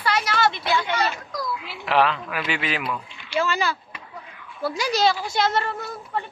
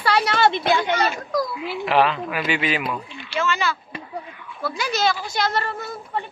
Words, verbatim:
Saan ako? Bibili sa inyo. Ah, ano bibili mo? Yung ano? Huwag na, di ako kasi marunong palit.